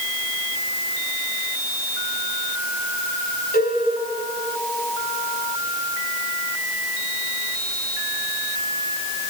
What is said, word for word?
(no speech)